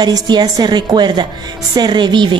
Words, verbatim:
Eucaristía se recuerda, se revive,